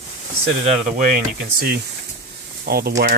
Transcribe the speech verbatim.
set it out of the way and you can see all the wire